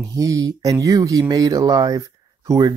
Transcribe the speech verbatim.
He and you he made alive who were